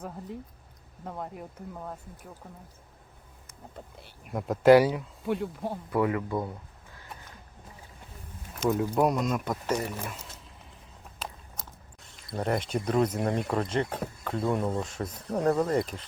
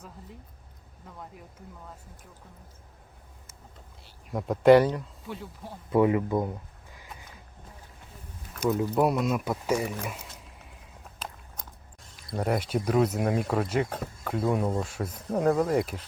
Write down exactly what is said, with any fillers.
Взагалі на Марії отой малесенький окунець. На пательню. На пательню? По-любому. По-любому. По-любому на пательню. Нарешті, друзі, на мікроджик клюнуло щось, ну невелике,